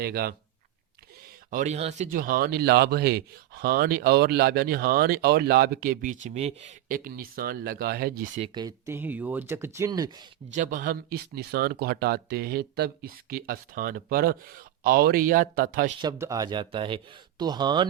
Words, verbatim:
जाएगा। और यहाँ से जो हानि लाभ है, हानि और लाभ यानी हानि और लाभ के बीच में एक निशान लगा है जिसे कहते हैं योजक चिन्ह। जब हम इस निशान को हटाते हैं तब इसके स्थान पर और या तथा शब्द आ जाता है। तो हानि